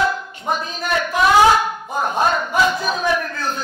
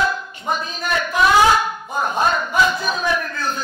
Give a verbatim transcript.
Medina पाक और हर मस्जिद में भी म्यूजिक